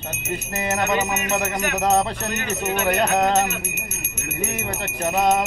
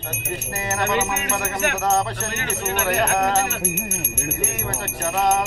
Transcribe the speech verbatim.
तद्विष्णेन परमं पदकं तदा पश्यन्ति सूरयः जीवचक्षरा